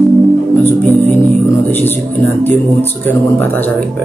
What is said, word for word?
Bienvenue au nom de Jésus. Dans deux mots, ce que nous allons partager avec vous.